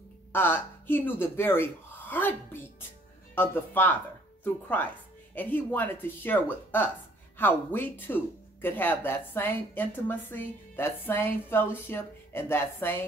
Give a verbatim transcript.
Uh, he knew the very heartbeat of the Father through Christ. And he wanted to share with us how we too could have that same intimacy, that same fellowship, and that same